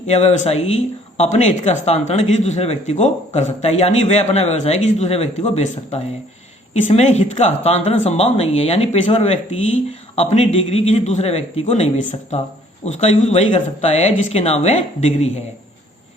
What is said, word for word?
या व्यवसायी अपने हित का हस्तांतरण किसी दूसरे व्यक्ति को कर सकता है, यानी वह अपना व्यवसाय किसी दूसरे व्यक्ति को बेच सकता है। इसमें हित का हस्तांतरण संभव नहीं है, यानी पेशेवर व्यक्ति अपनी डिग्री किसी दूसरे व्यक्ति को नहीं बेच सकता, उसका यूज वही कर सकता है जिसके नाम वह डिग्री है।